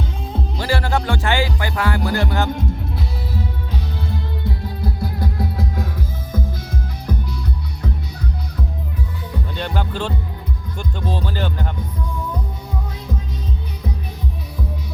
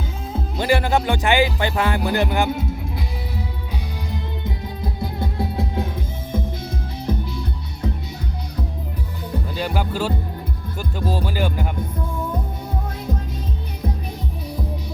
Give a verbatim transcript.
เหมือนเดิมนะครับเราใช้ไฟพายเหมือนเดิมนะครับเหมือนเดิมครับคือรถรถเทอร์โบเหมือนเดิมนะครับ